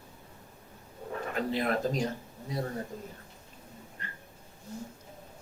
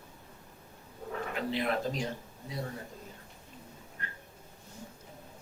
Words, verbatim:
Near anatomía, neuroanatomía.